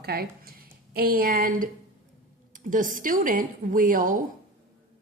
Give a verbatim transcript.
okay? And the student will